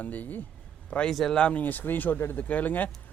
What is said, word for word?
அந்த ப்ரைஸ் எல்லாம் நீங்கள் ஸ்க்ரீன்ஷாட் எடுத்து கேளுங்க.